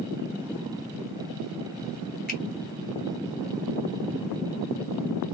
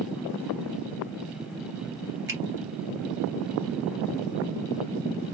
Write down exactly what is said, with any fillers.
(no speech)